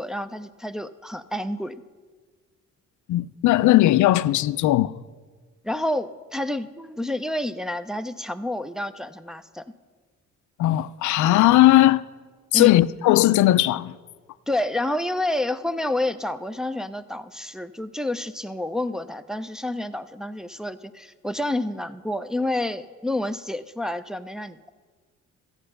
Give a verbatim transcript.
然后他就他就很 angry。嗯，那那你要重新做吗？然后他就不是因为已经来不及，他就强迫我一定要转成 master。哦哈，所以你最后是真的转了。嗯，对，然后因为后面我也找过商学院的导师，就这个事情我问过他，但是商学院导师当时也说了一句，我知道你很难过，因为论文写出来居然没让你